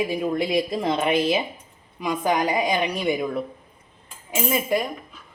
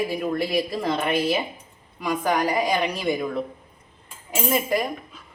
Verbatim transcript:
ഇതിൻ്റെ ഉള്ളിലേക്ക് നിറയെ മസാല ഇറങ്ങി വരുള്ളൂ. എന്നിട്ട്